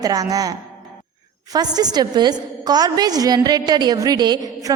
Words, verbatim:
first step is garbage generated every day from